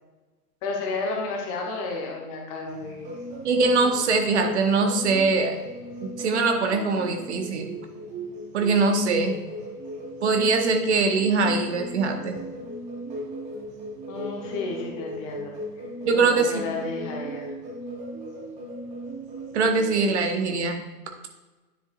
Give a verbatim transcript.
Pero sería de la universidad o de, de acá donde vives. Y que no sé, fíjate, no sé, si me lo pones como difícil, porque no sé, podría ser que elija IBE, fíjate. Mm, sí, sí, te entiendo. Yo creo que sí, Mira, hija ella. creo que sí la elegiría.